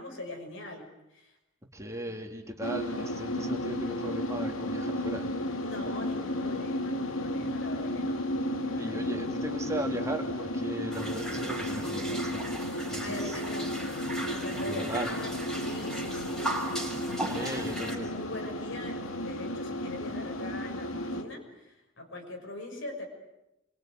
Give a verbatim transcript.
sería genial. Ok, ¿y qué tal? Este, entonces no tienes ningún problema con viajar fuera. No, ningún problema, ningún problema, la verdad que no. Y oye, ¿a ti te gusta viajar? Porque la verdad es que es una persona que viaja bastante. Ay, a mí sí me gusta, me De encantaría verdad. viajar. Sí, Ok, soy entonces, muy buena guía. De hecho, si quieres viajar acá en Argentina, a cualquier provincia, te